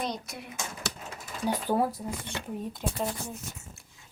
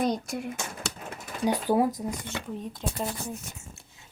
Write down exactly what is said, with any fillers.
повітря. На сонце, на свіже повітря, кажуть.